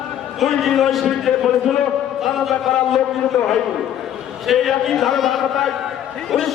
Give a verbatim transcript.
দুইটি নৈশিক যে বলেছিল জানাজা করার লোক কিন্তু হয়নি, সেই একই ধারণা কথায়